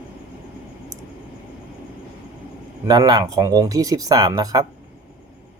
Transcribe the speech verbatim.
ด้านหลังขององค์ที่สิบสามนะครับ